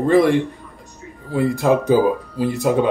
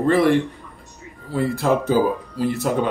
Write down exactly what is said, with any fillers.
Really, when you talk to when you talk about